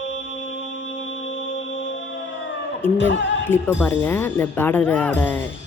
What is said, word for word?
இந்த கிளிப்பை பாருங்கள், இந்த பார்டரோட